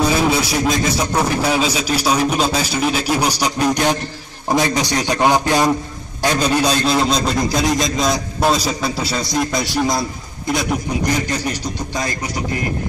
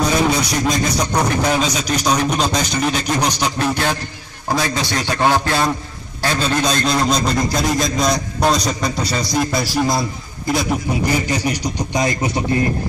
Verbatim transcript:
A rendőrségnek ezt a profi felvezetést, ahogy Budapestről ide kihoztak minket, a megbeszéltek alapján, ebben idáig nagyon meg vagyunk elégedve, balesetmentesen, szépen, simán ide tudtunk érkezni és tudtuk tájékoztatni